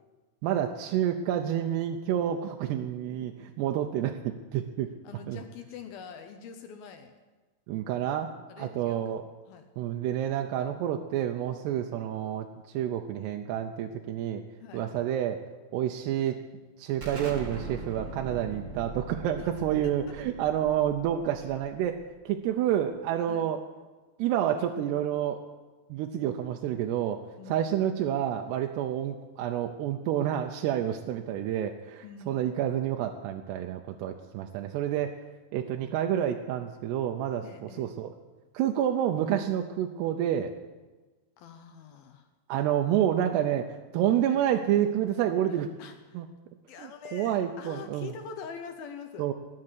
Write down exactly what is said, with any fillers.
まだ中華人民共和国に戻ってないっていうあの、ジャッキー・チェンが移住する前。うんかなああれ違うか。と、はい。うん、でね、なんかあの頃ってもうすぐその中国に返還っていう時にはい。噂で美味しい中華料理のシェフはカナダに行ったとか、なんかそういう、あの、どうか知らない。で、結局、あはい。の、今はちょっといろいろ物議を醸してるけど、うん。最初のうちは割と温、あの、温当な試合をしたみたいで、うん。そんな行かずによかったみたいなことは聞きましたね。それで、えっと、にかいぐらい行ったんですけど、まだえそこ、そうえ。そう。空港も昔の空港で、ああの、もうなんかね、とんでもない低空で最後降りてくる。あ。いや、あのね、怖い、怖い。ああ、聞いたうん。ことあります、あります。そう